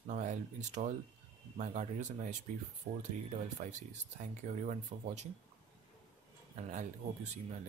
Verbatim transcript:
Now I'll install my cartridges in my H P four three five five series. Thank you everyone for watching, and I'll hope you see my